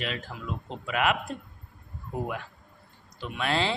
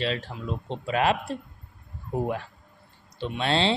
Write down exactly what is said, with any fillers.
Result हम लोग को प्राप्त हुआ। तो मैं